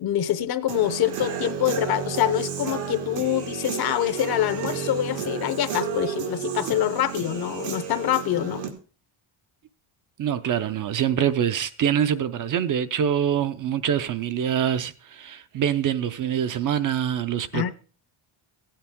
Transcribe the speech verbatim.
necesitan como cierto tiempo de preparación, o sea, no es como que tú dices, ah, voy a hacer al almuerzo, voy a hacer hallacas, por ejemplo, así para hacerlo rápido, no, no es tan rápido, ¿no? No, claro, no. Siempre pues tienen su preparación. De hecho, muchas familias venden los fines de semana, los pre- Ah,